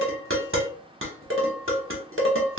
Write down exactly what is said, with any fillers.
(no speech)